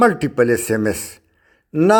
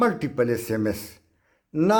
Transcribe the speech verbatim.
multiple S M S. Now